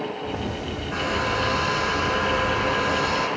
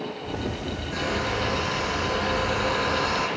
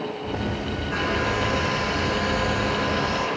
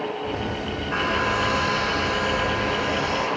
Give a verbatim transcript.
(no speech)